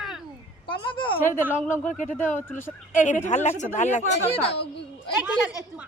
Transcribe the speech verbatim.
কমাবো ছেড়ে দে long long করে কেটে দাও চুলের সাথে এই ভালো লাগছে ভালো লাগছে